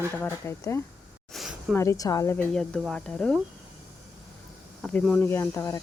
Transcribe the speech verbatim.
అంతవరకు అయితే మరి చాలా వేయొద్దు వాటరు, అవి మునిగేంతవరకు